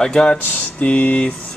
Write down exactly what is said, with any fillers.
I got the